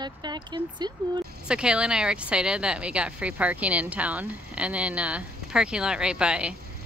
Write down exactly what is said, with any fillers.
Check back in soon. So Kayla and I are excited that we got free parking in town, and then uh, the parking lot right by